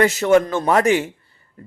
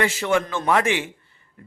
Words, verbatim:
ಪ್ರವೇಶವನ್ನು ಮಾಡಿ